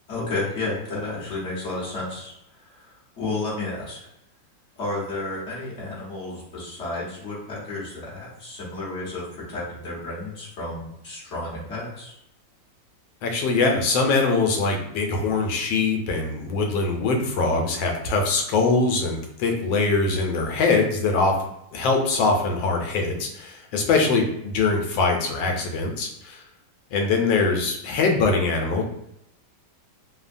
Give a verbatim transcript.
Okay, yeah, that actually makes a lot of sense. Well, let me ask, are there any animals besides woodpeckers that have similar ways of protecting their brains from strong impacts? Actually, yeah, some animals like bighorn sheep and woodland wood frogs have tough skulls and thick layers in their heads that off help soften hard hits, especially during fights or accidents. And then there's head-butting animal